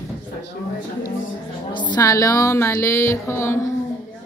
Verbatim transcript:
سلام علیکم.